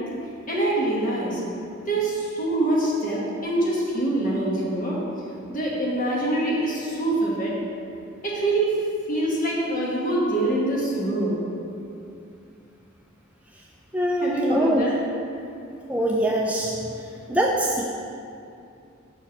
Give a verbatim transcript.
And I realized there's so much depth in just few lines, you know. The imaginary is so vivid. It really feels like uh, you were there in the snow. Have Mm, you noted that? oh, oh yes. That's